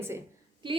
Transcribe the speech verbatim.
Clear.